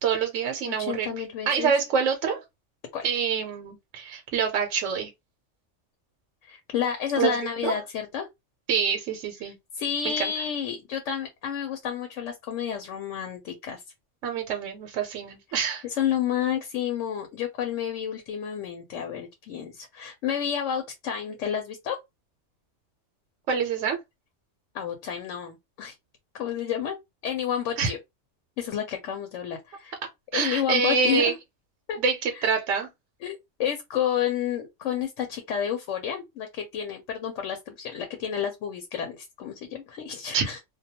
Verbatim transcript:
todos los días sin aburrirme. Ah, ¿y sabes cuál otra? ¿Cuál? Eh, Love Actually. La, esa es la de Navidad, ¿cierto? Sí, sí, sí, sí. Sí, yo también, a mí me gustan mucho las comedias románticas. A mí también, me fascinan. Son lo máximo. ¿Yo cuál me vi últimamente? A ver, pienso. Me vi About Time, ¿te la has visto? ¿Cuál es esa? About Time, no. ¿Cómo se llama? Anyone But You. Esa es la que acabamos de hablar. Anyone But eh, You. ¿De qué trata? Es con, con esta chica de Euphoria, la que tiene, perdón por la excepción, la que tiene las boobies grandes, ¿cómo se llama ella?